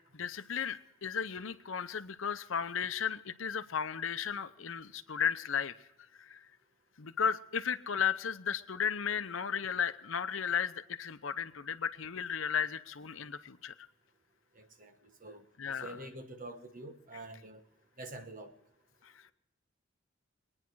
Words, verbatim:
Discipline is a unique concept because foundation it is a foundation of- in students' life. Because if it collapses, the student may not realize not realize that it's important today, but he will realize it soon in the future. Exactly. So it's Yeah. really good to talk with you, and uh, let's end the topic.